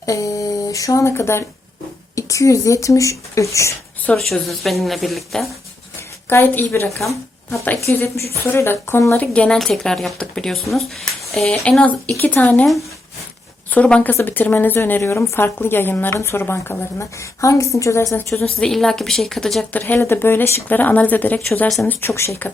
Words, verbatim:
Ee, şu ana kadar iki yüz yetmiş üç soru çözüyoruz benimle birlikte. Gayet iyi bir rakam. Hatta iki yüz yetmiş üç soruyla konuları genel tekrar yaptık biliyorsunuz. Ee, en az iki tane soru bankası bitirmenizi öneriyorum. Farklı yayınların soru bankalarını. Hangisini çözerseniz çözün size illaki bir şey katacaktır. Hele de böyle şıkları analiz ederek çözerseniz çok şey katacaktır.